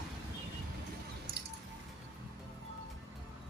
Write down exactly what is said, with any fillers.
(no speech)